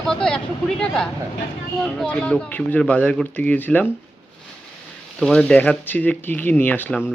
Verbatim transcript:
কত একশো কুড়ি টাকা? লক্ষ্মী পূজার বাজার করতে গিয়েছিলাম, তোমাদের দেখাচ্ছি যে কি কি নিয়ে আসলাম।